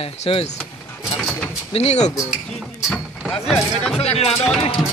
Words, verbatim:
Sus. Ini kok, Bu. Kasih ya,